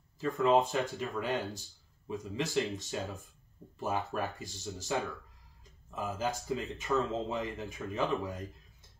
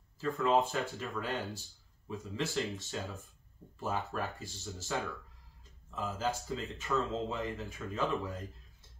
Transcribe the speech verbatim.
different offsets at different ends with a missing set of black rack pieces in the center. Uh, that's to make it turn one way, then turn the other way.